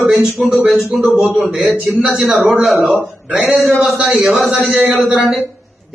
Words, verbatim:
పెంచుకుంటూ పెంచుకుంటూ పోతుంటే చిన్న చిన్న రోడ్లలో డ్రైనేజ్ వ్యవస్థని ఎవరు సరి చేయగలుగుతారండి?